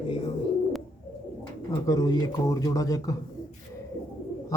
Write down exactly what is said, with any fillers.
ਆ ਕਰੋ ਜੀ ਇੱਕ ਹੋਰ ਜੋੜਾ ਚੈੱਕ।